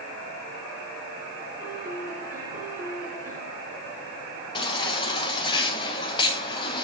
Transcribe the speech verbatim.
(no speech)